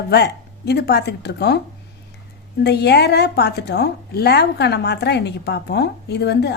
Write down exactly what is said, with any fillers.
வ இது பார்த்துக்கிட்டு இருக்கோம். இந்த ஏரை பார்த்துட்டோம். லேவுக்கான மாத்திரை இன்னைக்கு பார்ப்போம். இது வந்து